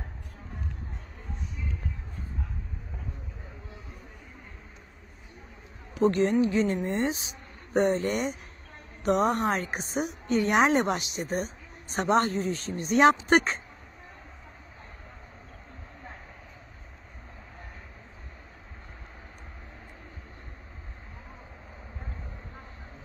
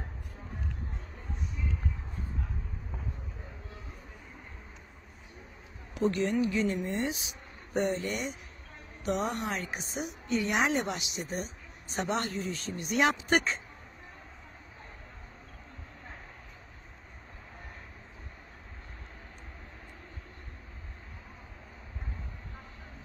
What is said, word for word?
Bugün günümüz böyle doğa harikası bir yerle başladı. Sabah yürüyüşümüzü yaptık.